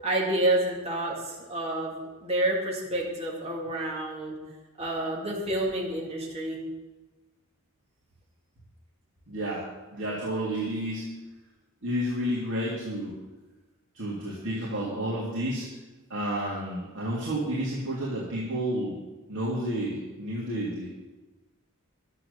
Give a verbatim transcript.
ideas and thoughts of their perspective around uh, the filming industry. Yeah, yeah, totally. It is it is really great to to to speak about all of this, and and also it is important that people know the knew the, the